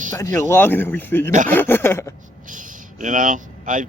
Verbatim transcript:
Been here longer than we think. You know, I